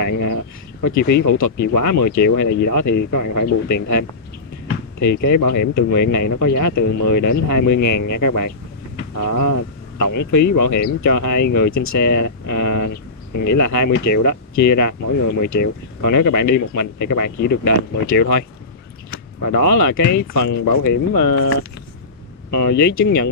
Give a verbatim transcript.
bạn có chi phí phẫu thuật gì quá mười triệu hay là gì đó thì các bạn phải bù tiền thêm. Thì cái bảo hiểm tự nguyện này nó có giá từ mười đến hai mươi ngàn nha các bạn. Đó, tổng phí bảo hiểm cho hai người trên xe à, mình nghĩ là hai mươi triệu đó, chia ra mỗi người mười triệu. Còn nếu các bạn đi một mình thì các bạn chỉ được đền mười triệu thôi. Và đó là cái phần bảo hiểm uh, uh, giấy chứng nhận